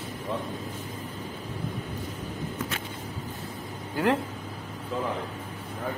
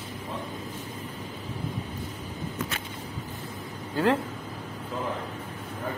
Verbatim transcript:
Ini? Solar.